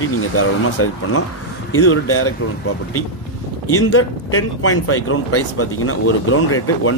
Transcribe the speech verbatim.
நீங்கள் தாராளமாக செலக்ட் பண்ணலாம். இது ஒரு டைரக்ட் ஓன் ப்ராப்பர்ட்டி. இந்த ten point five ground price பார்த்தீங்கன்னா ஒரு கிரவுண்ட் ரேட்டு ஒன்